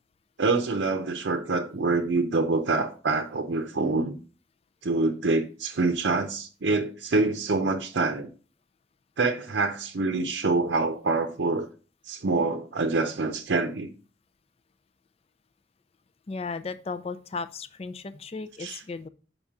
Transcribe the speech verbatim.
I also love the shortcut where you double tap back of your phone to take screenshots. It saves so much time. Tech hacks really show how powerful small adjustments can be. Yeah, that double tap screenshot trick is good.